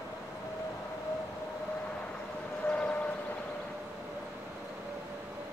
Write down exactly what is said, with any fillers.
(no speech)